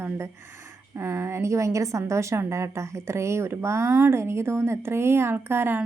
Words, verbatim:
ഉണ്ട്. എനിക്ക് ഭയങ്കര സന്തോഷമുണ്ട് കേട്ടോ. ഇത്രയും ഒരുപാട് എനിക്ക് തോന്നുന്നു എത്രയും ആൾക്കാരാണ്